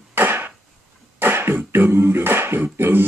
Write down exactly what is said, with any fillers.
do do do do do.